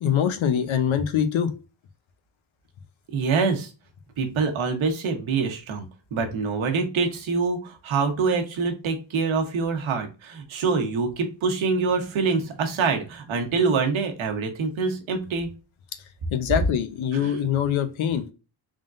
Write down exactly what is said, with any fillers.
emotionally and mentally too. Yes, people always say be strong, but nobody teaches you how to actually take care of your heart. So you keep pushing your feelings aside until one day everything feels empty. Exactly, you ignore your pain.